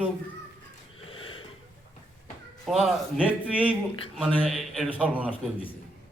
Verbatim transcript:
নেত্রী মানে এটা সর্বনাশ করে দিছে।